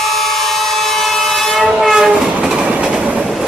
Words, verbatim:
(no speech)